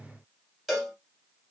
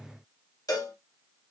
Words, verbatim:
(no speech)